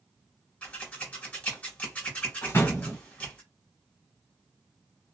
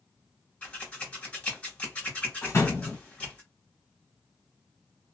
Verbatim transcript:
(no speech)